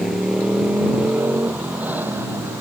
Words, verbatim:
(no speech)